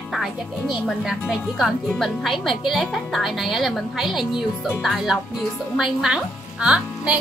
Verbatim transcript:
tài cho cả nhà mình nè. Và chỉ còn chị mình thấy về cái lá phát tài này là mình thấy là nhiều sự tài lộc, nhiều sự may mắn đó, mang